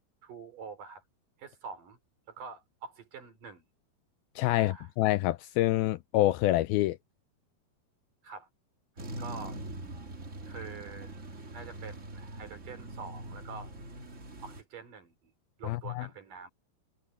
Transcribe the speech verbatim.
ทู โอ ป่ะครับ เอช สอง แล้วก็ออกซิเจนหนึ่งใช่อ่าครับใช่ครับซึ่งโอคืออะไรพี่ครับก็คือน่าจะเป็นไฮโดรเจนสองแล้วก็ออกซิเจนหนึ่งรวมตัวอ่ากันเป็นน้ำ